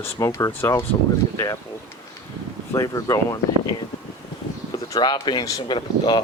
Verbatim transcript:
the smoker itself, so we're going to get the apple flavor going. And for the droppings, I'm going to put the